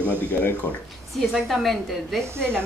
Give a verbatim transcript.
temática del coro. Sí, exactamente. Desde la